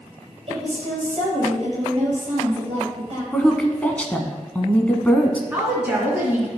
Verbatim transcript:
It was still so early that there were no signs of life without. Or who can fetch them? Only the birds. How the devil did he